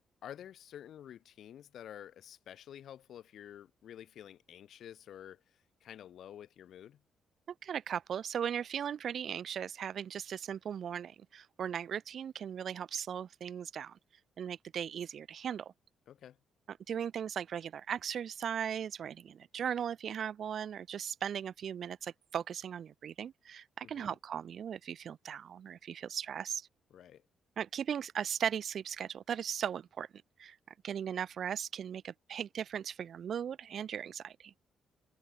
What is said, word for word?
Are there certain routines that are especially helpful if you're really feeling anxious or kind of low with your mood? I've got a couple. So, when you're feeling pretty anxious, having just a simple morning or night routine can really help slow things down and make the day easier to handle. Okay. Uh, Doing things like regular exercise, writing in a journal if you have one, or just spending a few minutes like focusing on your breathing, that can hmm help calm you if you feel down or if you feel stressed. Right. Uh, keeping s- a steady sleep schedule, that is so important. Uh, getting enough rest can make a big difference for your mood and your anxiety.